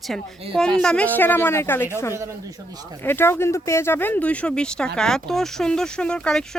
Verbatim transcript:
কম দামে সেরা মানের কালেকশন, এটাও কিন্তু পেয়ে যাবেন দুইশো বিশ টাকা। এত সুন্দর সুন্দর কালেকশন